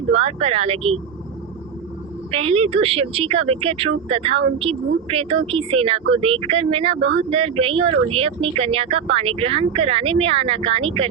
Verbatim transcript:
द्वार पर आ लगी। पहले तो शिवजी का विकट रूप तथा उनकी भूत प्रेतों की सेना को देखकर मीना बहुत डर गई और उन्हें अपनी कन्या का पाणी ग्रहण कराने में आनाकानी कर